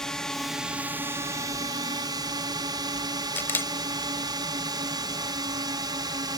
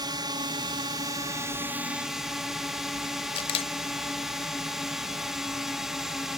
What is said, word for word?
(no speech)